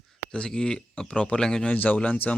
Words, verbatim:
जसं की प्रॉपर लँग्वेजमध्ये जौलांचं